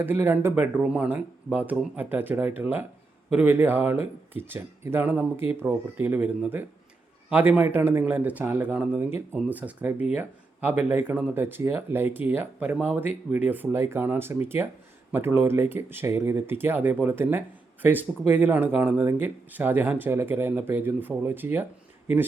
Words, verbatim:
ഇതിൽ രണ്ട് ബെഡ്റൂമാണ്, ബാത്റൂം അറ്റാച്ച്ഡ് ആയിട്ടുള്ള ഒരു വലിയ ഹാള്, കിച്ചൺ. ഇതാണ് നമുക്ക് ഈ പ്രോപ്പർട്ടിയിൽ വരുന്നത്. ആദ്യമായിട്ടാണ് നിങ്ങൾ എൻ്റെ ചാനൽ കാണുന്നതെങ്കിൽ ഒന്ന് സബ്സ്ക്രൈബ് ചെയ്യുക, ആ ബെല്ലൈക്കൺ ഒന്ന് ടച്ച് ചെയ്യുക, ലൈക്ക് ചെയ്യുക, പരമാവധി വീഡിയോ ഫുള്ളായി കാണാൻ ശ്രമിക്കുക, മറ്റുള്ളവരിലേക്ക് ഷെയർ ചെയ്തെത്തിക്കുക. അതേപോലെ തന്നെ ഫേസ്ബുക്ക് പേജിലാണ് കാണുന്നതെങ്കിൽ ഷാജഹാൻ ചേലക്കര എന്ന പേജ് ഒന്ന് ഫോളോ ചെയ്യുക.